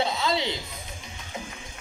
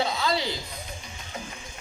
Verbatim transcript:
આવીશ.